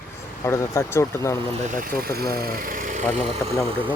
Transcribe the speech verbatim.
അവിടെ നിന്ന് തച്ചോട്ടുന്നാണെന്നുണ്ടെങ്കിൽ തച്ചോട്ടുനിന്ന് വരുന്ന വട്ടപ്പിലാൻ പറ്റുന്നു.